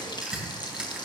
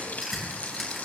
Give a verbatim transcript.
(no speech)